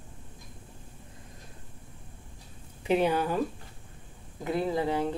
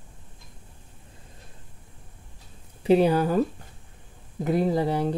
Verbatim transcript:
फिर यहाँ हम ग्रीन लगाएंगे।